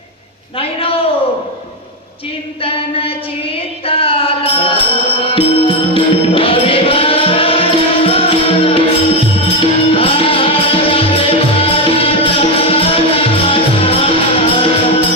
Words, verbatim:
नाइनो चिंतन चित्ताला